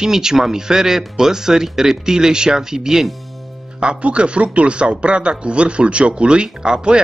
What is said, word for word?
și mici mamifere, păsări, reptile și amfibieni. Apucă fructul sau prada cu vârful ciocului, apoi